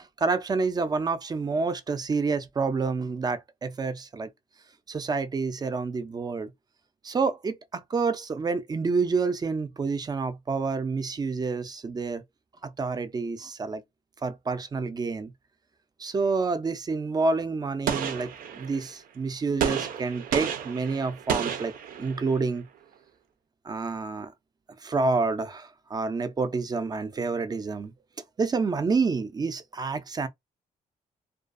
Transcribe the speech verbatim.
Corruption is uh, one of the most uh, serious problem that affects like societies around the world. So it occurs when individuals in position of power misuses their authorities uh, like for personal gain. So this involving money, like these misuses can take many of forms, like including uh, fraud or nepotism and favoritism. There's a money is acts